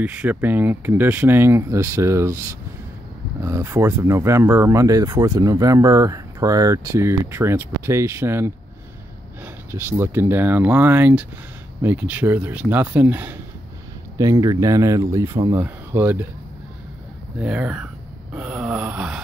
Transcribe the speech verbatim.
Shipping conditioning. This is uh, fourth of November, Monday the fourth of November, prior to transportation. Just looking down lines, making sure there's nothing dinged or dented. Leaf on the hood there. Uh,